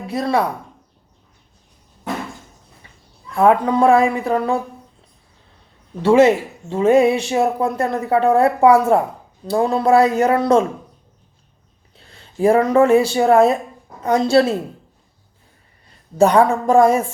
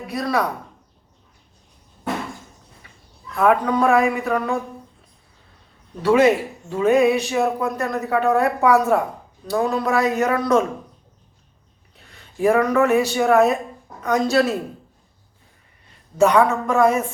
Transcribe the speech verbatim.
गिरणा. आठ नंबर आहे मित्रांनो धुळे. धुळे हे शहर कोणत्या नदीकाठावर आहे? पांझरा. नऊ नंबर आहे एरंडोल. एरंडोल हे शहर आहे अंजनी. दहा नंबर आहे